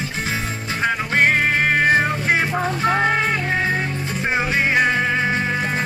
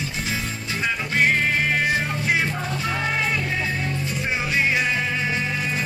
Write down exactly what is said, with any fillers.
(no speech)